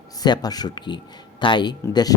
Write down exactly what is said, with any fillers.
স্যাপা শুটকি, তাই দেশে